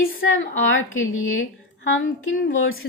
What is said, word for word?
इस M R के लिए हम किन वर्ड्स